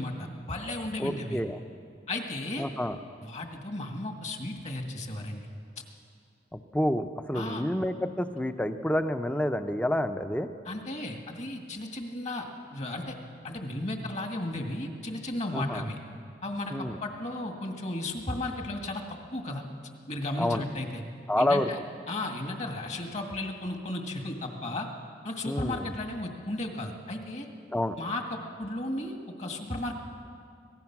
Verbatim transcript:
మాట. భలే ఉండేవండి అవి. ఓకే. అయితే ఆహా! వాటితో మా అమ్మ ఒక స్వీట్ తయారు చేసేవారండి. అబ్బో! అసలు ఆ! మిల్ మేకర్‌తో స్వీటా? ఇప్పటి దాకా నేను వినలేదండి. ఎలా అండి అది? అంటే అది చిన్న చిన్న ర అంటే, అంటే మిల్ మేకర్ లాగే ఉండేవి. చిన్న చిన్నవిమాట ఆహా! అవి. అవి మనకు హ్మ్. అప్పట్లో కొంచెం ఈ సూపర్ మార్కెట్‌లో అవి చాలా తక్కువ కదా! మీరు అవును. గమనించినట్టయితే. చాలా ఏంటంటే వరకు. ఆ! ఏంటంటే రేషన్ షాప్‌లో కొనుక్కొనొచ్చేయడం తప్ప మనకు సూపర్ హ్మ్. మార్కెట్‌లనేవి వ ఉండేవి కాదు. అయితే అవును. మాకప్పుడులోని ఒక సూపర్ మార్కెట్